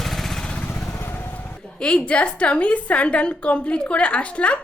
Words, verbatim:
এই জাস্ট আমি স্নান টান কমপ্লিট করে আসলাম,